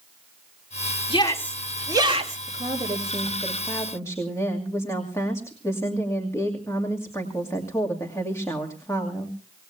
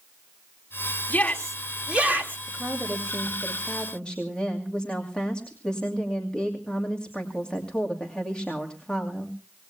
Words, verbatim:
Yes! Yes! The cloud that had seemed but a cloud when she went in was now fast descending in big, ominous sprinkles that told of a heavy shower to follow.